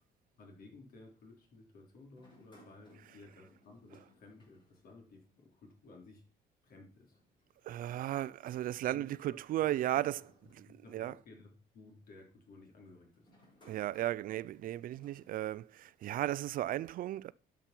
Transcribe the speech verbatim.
Gerade wegen der politischen Situation dort oder weil dir das andere fremd ist, das Land und die Kultur an sich fremd ist? Äh, also das Land und die Kultur, ja, das, Davon ja, ausgeht, dass du der Kultur nicht angehörig bist. ja, ja, nee, nee, bin ich nicht. Ähm, ja, das ist so ein Punkt.